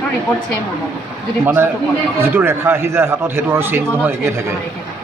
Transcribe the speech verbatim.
Report same হ'ব। মানে যিটো ৰেখা আহি যায় হাতত সেইটো আৰু চেঞ্জ নহয়, একেই থাকে।